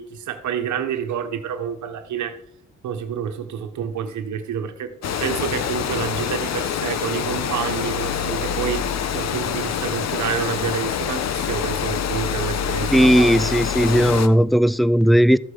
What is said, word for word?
chissà quali grandi ricordi, però comunque alla fine sono sicuro che sotto sotto un po' ti sei divertito, perché penso che comunque una gita di per sé con i compagni, perché poi dal punto di vista culturale non abbiamo visto tantissimo, comunque è un'esperienza. Sì, sì, sì, sì, no, sotto questo punto di vista